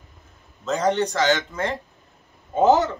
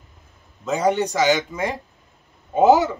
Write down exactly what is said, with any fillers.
बयालीस आयत में और